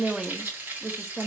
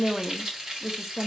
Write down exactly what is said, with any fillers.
Millions. This is